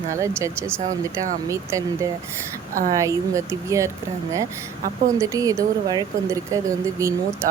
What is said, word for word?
அதனால் ஜட்ஜஸாக வந்துட்டு அமித் அண்ட் இவங்க திவ்யா இருக்கிறாங்க. அப்போ வந்துட்டு ஏதோ ஒரு வழக்கு வந்திருக்கு. அது வந்து வினோத்